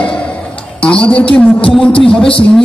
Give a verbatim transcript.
আমাদেরকে মুখ্যমন্ত্রী হবে সেই